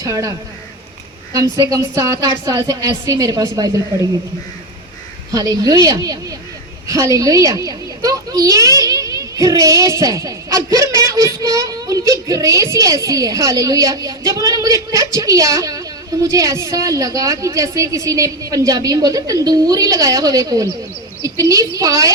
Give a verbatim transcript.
ठाड़ा, कम से कम सात आठ साल से ऐसी मेरे पास बाइबल पड़ी हुई थी। Hallelujah, hallelujah. तो ये ग्रेस है, अगर मैं उसको, उनकी ग्रेस ही ऐसी है। हालेलुया। जब उन्होंने मुझे टच किया तो मुझे ऐसा लगा कि जैसे किसी ने, पंजाबी में बोलते तंदूर ही लगाया होवे कोल, इतनी फायर